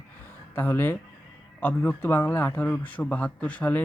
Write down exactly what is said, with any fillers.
তাহলে অবিভক্ত বাংলায় আঠারোশো বাহাত্তর সালে